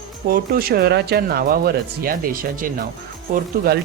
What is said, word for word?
Porto शहराच्या नावावरच या देशाचे नाव पोर्तुगाल